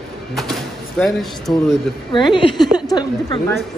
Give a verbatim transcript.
Spanish is totally different. Right? Totally different vibe.